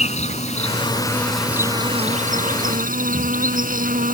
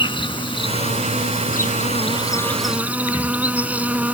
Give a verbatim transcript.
(no speech)